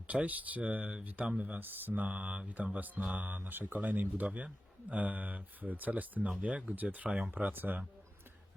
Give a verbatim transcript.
Cześć, witamy was na, witam Was na naszej kolejnej budowie w Celestynowie, gdzie trwają prace